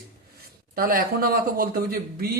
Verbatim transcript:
তাহলে এখন আমাকে বলতে হবে যে বি